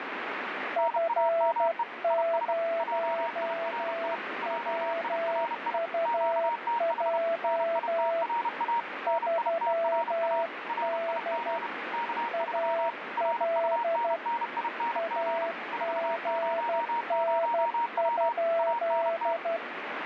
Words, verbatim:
(no speech)